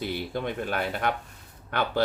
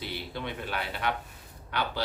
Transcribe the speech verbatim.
สี่ก็ไม่เป็นไรนะครับเอาเปิด